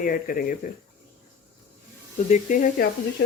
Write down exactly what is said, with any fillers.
Add करेंगे फिर। तो देखते हैं क्या पोजीशन